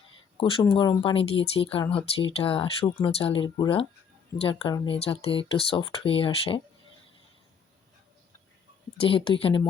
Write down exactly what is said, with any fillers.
কুসুম গরম পানি দিয়েছি কারণ হচ্ছে এটা শুকনো চালের গুঁড়া, যার কারণে যাতে একটু সফট হয়ে আসে। যেহেতু এখানে